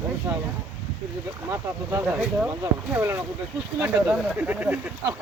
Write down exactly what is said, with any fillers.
মাথা তো দাদা